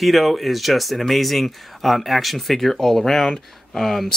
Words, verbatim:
Fido is just an amazing um, action figure all around. Um,